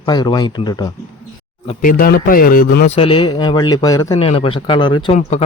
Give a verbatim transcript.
പയർ വാങ്ങിയിട്ടുണ്ട് കേട്ടോ. അപ്പോൾ ഇതാണ് പയർ. ഇതെന്ന് വെച്ചാൽ വള്ളിപ്പയർ തന്നെയാണ്, പക്ഷെ കളറ് ചുമപ്പ